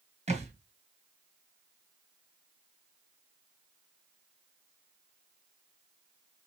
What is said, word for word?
(no speech)